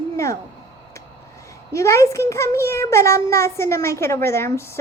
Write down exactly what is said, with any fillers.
No. You guys can come here, but I'm not sending my kid over there. I'm so